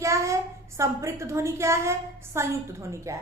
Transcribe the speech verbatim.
क्या है, संपृक्त ध्वनि क्या है, संयुक्त ध्वनि क्या है।